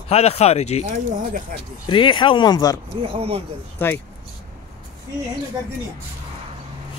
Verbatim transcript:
هذا خارجي. ايوه هذا خارجي. ريحه ومنظر. ريحه ومنظر. طيب. في هنا قردنيه.